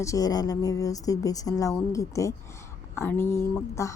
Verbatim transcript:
चेहऱ्याला मी व्यवस्थित बेसन लावून घेते आणि मग दहा